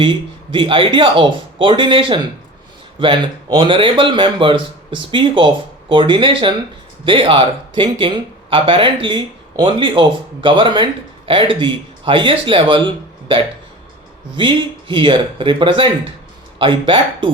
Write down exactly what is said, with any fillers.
The, the idea of coordination. When honorable members speak of coordination, they are thinking apparently only of government at the highest level that we here represent. I beg to